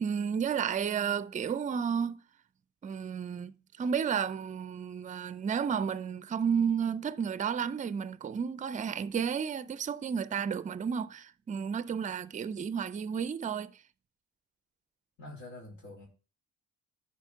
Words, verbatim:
Ừm, với lại ờ, kiểu ờ, ừm, không biết là ừm, ờ, nếu mà mình không thích người đó lắm thì mình cũng có thể hạn chế tiếp xúc với người ta được mà đúng không? Ừm, nói chung là kiểu dĩ hòa vi quý thôi. Nó sẽ ra bình thường.